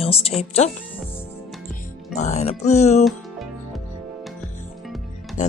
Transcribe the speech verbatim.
nails taped up. Line of blue.